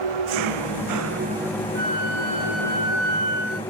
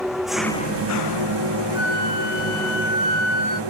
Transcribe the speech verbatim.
(no speech)